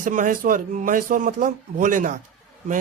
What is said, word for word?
महेश्वर महेश्वर मतलब भोलेनाथ।